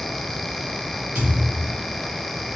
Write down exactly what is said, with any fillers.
(no speech)